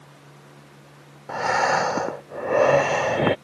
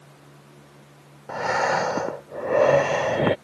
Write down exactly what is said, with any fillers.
(no speech)